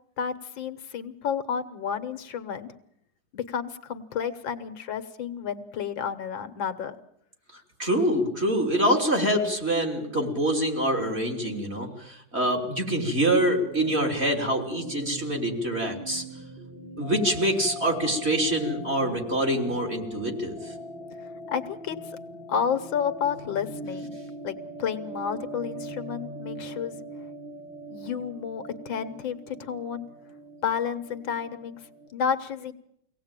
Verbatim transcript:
that seems simple on one instrument becomes complex and interesting when played on an- another. True, true. It also helps when composing or arranging, you know. Uh, you can hear in your head how each instrument interacts, which makes orchestration or recording more intuitive. I think it's also about listening, like playing multiple instruments makes sure you more attentive to tone, balance, and dynamics, not just